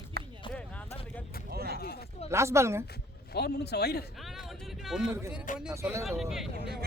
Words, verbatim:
Last பாலுங்க. ஒன்னு இருக்கு. நான் சொல்லவே